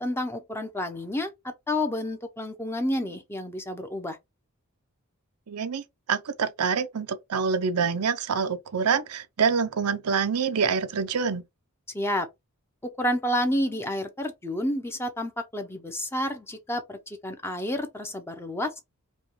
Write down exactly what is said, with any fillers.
tentang ukuran pelanginya atau bentuk lengkungannya nih yang bisa berubah? Iya nih, aku tertarik untuk tahu lebih banyak soal ukuran dan lengkungan pelangi di air terjun. Siap. Ukuran pelangi di air terjun bisa tampak lebih besar jika percikan air tersebar luas